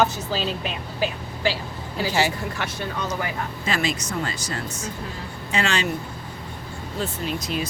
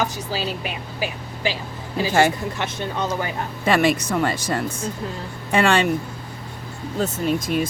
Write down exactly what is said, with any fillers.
She's landing, bam, bam, bam. And okay. It's just concussion all the way up. That makes so much sense. Mm-hmm. And I'm listening to you,